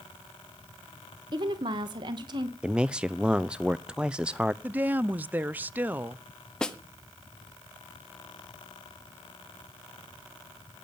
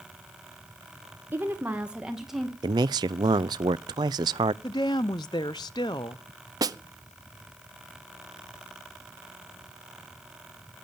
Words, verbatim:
Even if Miles had entertained... It makes your lungs work twice as hard. The dam was there still.